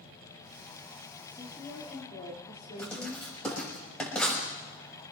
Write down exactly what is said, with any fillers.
C P R and blood persuasion.